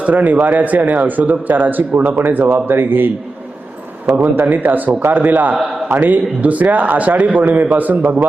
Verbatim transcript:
शस्त्र निवाऱ्याची आणि औषधोपचाराची पूर्णपणे जबाबदारी घेईल। भगवंतांनी त्यास होकार दिला आणि दुसऱ्या आषाढी पौर्णिमेपासून भगवान